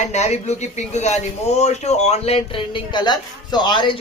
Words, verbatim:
And navy blue కి pink గానీ most online trending colour. So orange